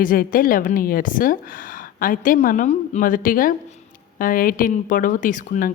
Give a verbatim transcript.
Age అయితే eleven years. అయితే మనం మొదటిగా ఎయిటీన్ పొడవు తీసుకున్నాం